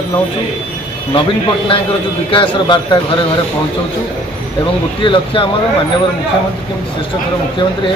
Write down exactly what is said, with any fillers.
नौचु नवीन पट्टनायक जो विकास वार्ता घरे घरे पहुँचाऊँ एवं गोटे लक्ष्य आम माननीय मुख्यमंत्री केमती श्रेष्ठ थर मुख्यमंत्री